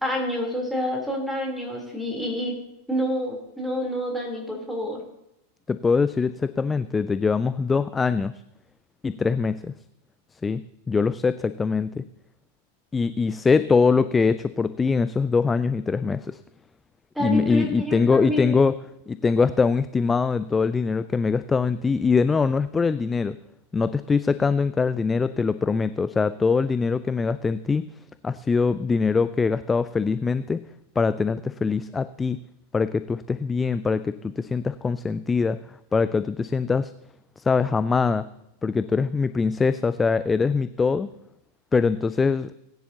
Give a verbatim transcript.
años, o sea, son años y, y no, no, no, Dani, por favor. Te puedo decir exactamente, te llevamos dos años y tres meses, ¿sí? Yo lo sé exactamente. Y, y sé todo lo que he hecho por ti en esos dos años y tres meses. Y, Dani, me- pero es y, y que yo tengo, y también, tengo, y tengo hasta un estimado de todo el dinero que me he gastado en ti. Y de nuevo, no es por el dinero. No te estoy sacando en cara el dinero, te lo prometo. O sea, todo el dinero que me gasté en ti ha sido dinero que he gastado felizmente para tenerte feliz a ti, para que tú estés bien, para que tú te sientas consentida, para que tú te sientas, sabes, amada, porque tú eres mi princesa, o sea, eres mi todo. Pero entonces